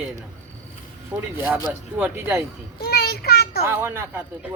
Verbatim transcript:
છોડી દે. હા બસ તું હટી જાય થી. નહીં ખાતો. હા ના ખાતો તું.